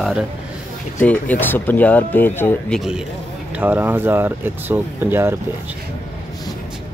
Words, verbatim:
ते एक सौ पंजाह रुपये च विकी है, अठारह हज़ार एक सौ पंजाह रुपये च।